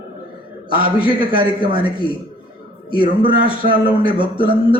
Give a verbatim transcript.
ఆ అభిషేక కార్యక్రమానికి ఈ రెండు రాష్ట్రాల్లో ఉండే భక్తులందరూ